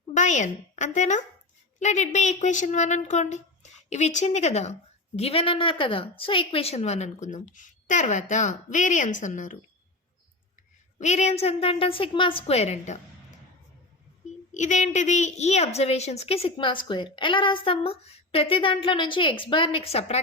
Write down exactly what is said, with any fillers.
By ఎన్, అంతేనా? Let it be equation one అనుకోండి. ఇవి ఇచ్చింది కదా, గివెన్ అన్నారు కదా, సో ఈక్వేషన్ వన్ అనుకుందాం. తర్వాత వేరియన్స్ అన్నారు. వేరియన్స్ ఎంత అంట? సిగ్మా స్క్వేర్ అంట. ఇదేంటిది? ఈ అబ్జర్వేషన్స్కి సిగ్మా స్క్వేర్ ఎలా రాస్తామా? ప్రతి దాంట్లో నుంచి ఎక్స్ బార్ని సబ్ట్రాక్ట్